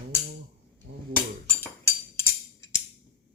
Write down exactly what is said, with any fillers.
All on board.